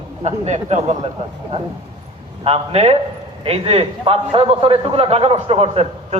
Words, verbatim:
আপনি এই যে পাঁচ ছয় বছর এতগুলো টাকা নষ্ট করছেন,